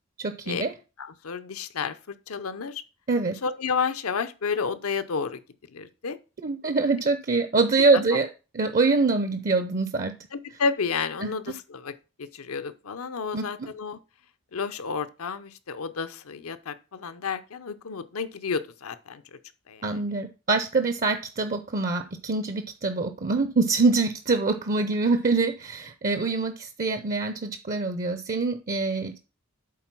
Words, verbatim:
Çok Eee, iyi. ondan sonra dişler fırçalanır. Evet. Sonra yavaş yavaş, böyle, odaya doğru gidilirdi. Çok iyi. Odaya odaya, eee, oyunla mı gidiyordunuz artık? Tabii, tabii, yani, Hı onun hı. odasında vakit geçiriyorduk falan. O Hı zaten hı. o loş ortam, işte, odası, yatak falan derken uyku moduna giriyordu zaten çocuk da yani. Anlıyorum. Başka mesela kitap okuma, ikinci bir kitabı okuma, üçüncü bir kitabı okuma gibi böyle, eee, uyumak isteyemeyen çocuklar oluyor. Senin, eee